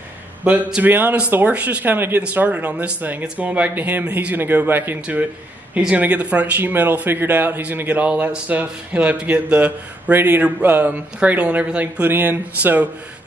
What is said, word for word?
But to be honest, the work's just kind of getting started on this thing. It's going back to him, and he's going to go back into it. He's going to get the front sheet metal figured out. He's going to get all that stuff. He'll have to get the radiator um, cradle and everything put in. So